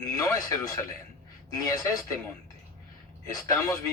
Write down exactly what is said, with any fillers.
no es Jerusalén, ni es este monte. Estamos